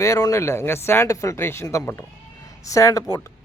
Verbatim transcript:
வேறு ஒன்றும் இல்லை, இங்கே சேண்டு ஃபில்ட்ரேஷன் தான் பண்ணுறோம். சேண்டு போட்டு